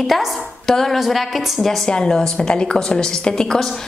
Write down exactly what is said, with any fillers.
Todos los brackets, ya sean los metálicos o los estéticos,